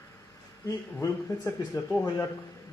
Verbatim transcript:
і вимкнеться після того, як